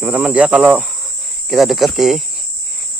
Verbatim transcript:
teman-teman. Dia kalau kita deketi